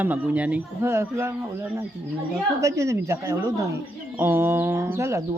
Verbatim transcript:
Magunya ni. Ha, kailangan ulan na. Kung ganyan namin sa kaya ulan na. Oh. Kala